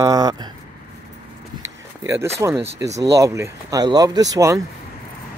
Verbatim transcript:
Uh, yeah, this one is, is lovely. I love this one.